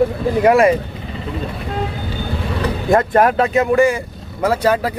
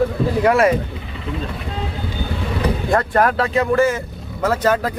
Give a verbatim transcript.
निघालाय ह्या चार टाक्यामुळे मला चार टाक्या